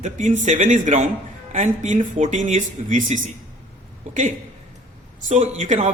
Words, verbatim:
The pin seven is ground and pin fourteen is V C C. Okay. So you can